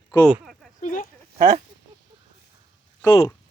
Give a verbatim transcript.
কো হ্যাঁ কো